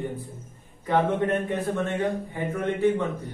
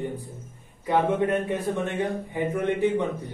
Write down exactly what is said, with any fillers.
से। कार्बोकेटाइन कैसे बनेगा? Heterolytic bond